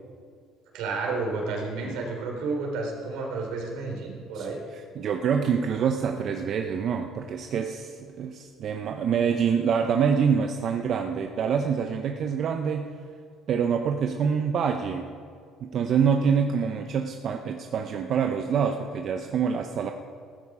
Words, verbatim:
Claro, Bogotá es inmensa. Yo creo que Bogotá es como dos veces Medellín, por ahí. Yo creo que incluso hasta tres veces, ¿no? Porque es que es, es de ma- Medellín, la verdad Medellín no es tan grande, da la sensación de que es grande, pero no porque es como un valle, entonces no tiene como mucha expa- expansión para los lados, porque ya es como la- hasta la